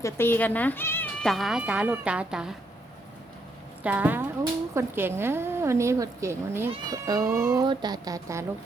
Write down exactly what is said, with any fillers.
จะตีกันนะจ๋าจ๋าลูกจ๋าจ๋าจ๋าโอ้คนเก่งเออวันนี้คนเก่งวันนี้โอ้จ๋าจ๋าจ๋าลูก